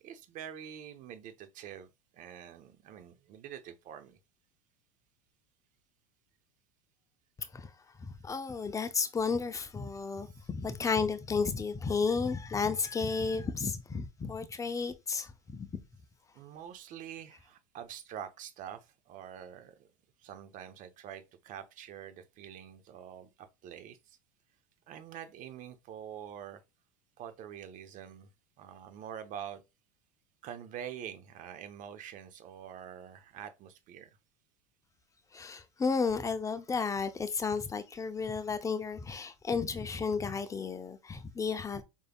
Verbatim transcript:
It's very meditative, and I mean meditative for me. Oh, that's wonderful. What kind of things do you paint? Landscapes, portraits? Mostly abstract stuff, or sometimes I try to capture the feelings of a place. I'm not aiming for photorealism, uh, more about conveying uh, emotions or atmosphere. Hmm, I love that. It sounds like you're really letting your intuition guide you. Do you have